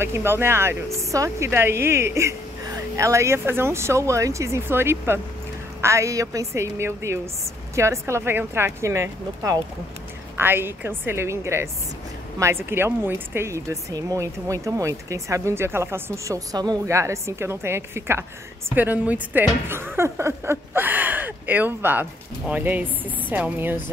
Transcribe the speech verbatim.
aqui em Balneário. Só que daí ela ia fazer um show antes em Floripa. Aí eu pensei, meu Deus, que horas que ela vai entrar aqui, né, no palco? Aí cancelei o ingresso. Mas eu queria muito ter ido, assim, muito, muito, muito. Quem sabe um dia que ela faça um show só num lugar, assim, que eu não tenha que ficar esperando muito tempo. Eu vá. Olha esse céu, minha gente.